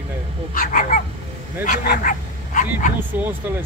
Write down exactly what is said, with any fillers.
međunim i tu su ostale